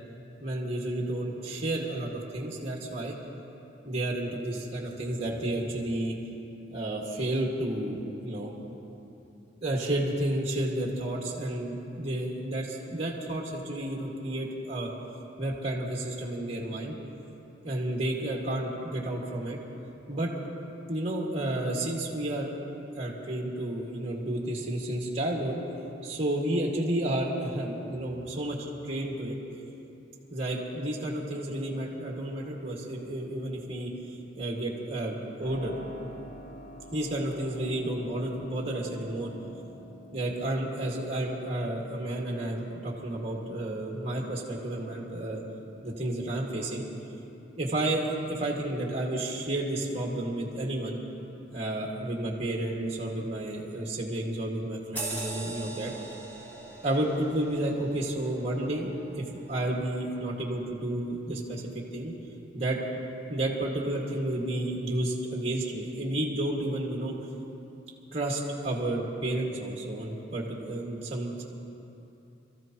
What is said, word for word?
men usually don't share a lot of things. That's why they are into this kind of things that they actually uh, fail to you know uh, share the thing, share their thoughts, and they that's that thoughts actually you know create a web kind of a system in their mind, and they uh, can't get out from it. But you know, uh, since we are uh, trained to you know do these things since childhood, so we actually are uh, you know so much trained to it. Like these kind of things really matter, uh, don't matter to us if, if, even if we uh, get uh, older. These kind of things really don't bother, bother us anymore. Like I'm as I'm uh, a man and I'm talking about uh, my perspective and uh, the things that I'm facing. If I if I think that I will share this problem with anyone, uh, with my parents or with my uh, siblings or with my friends or anything like that, I would it will be like, okay, so one day if I'll be not able to do this specific thing, that that particular thing will be used against me. And we don't even you know trust our parents also on particular some